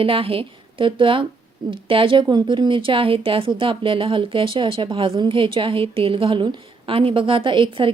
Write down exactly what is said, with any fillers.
आहे. तर त्या त्या ज्या गुंटूर मिरच्या आहेत त्यासुद्धा आपल्याला हलक्याशा अशा भाजून घ्यायच्या आहेत तेल घालून. आणि बघा आता एकसारखी